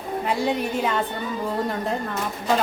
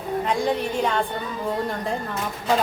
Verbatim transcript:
നല്ല രീതിയിൽ ആശ്രമം പോകുന്നുണ്ട്. നാൽപ്പത്